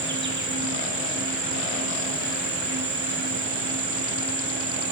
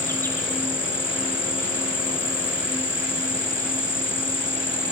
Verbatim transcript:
(no speech)